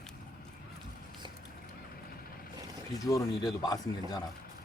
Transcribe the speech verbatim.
비주얼은 이래도 맛은 괜찮아.